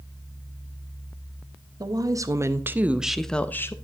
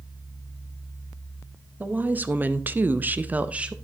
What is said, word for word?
The wise woman, too, she felt sure